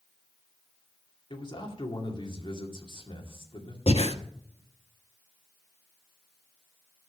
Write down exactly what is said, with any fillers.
It was after one of these visits of Smith's that Mister